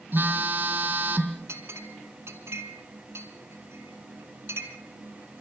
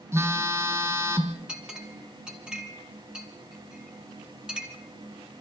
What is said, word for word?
(no speech)